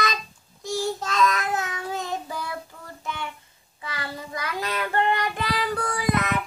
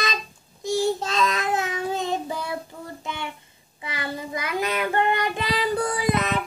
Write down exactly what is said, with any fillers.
Kamu never